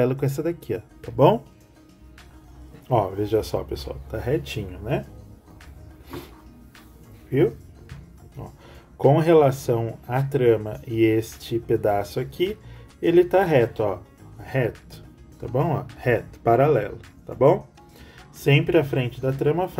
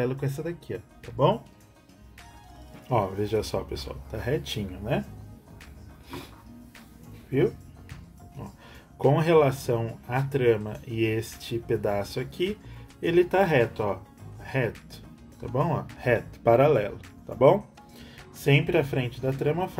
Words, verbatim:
ela com essa daqui, ó, tá bom? Ó, veja só, pessoal, tá retinho, né? Viu? Ó, com relação à trama e este pedaço aqui, ele tá reto, ó, reto, tá bom? Ó, reto, paralelo, tá bom? Sempre à frente da trama